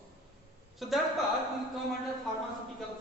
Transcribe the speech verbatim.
So that part will come under pharmaceutical